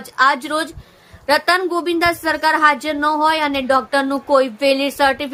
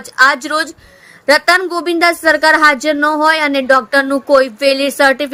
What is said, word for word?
આજ રોજ રતન ગોવિંદદાસ સરકાર હાજર ન હોય અને ડોક્ટરનું કોઈ ફેલી સર્ટિફિકેટ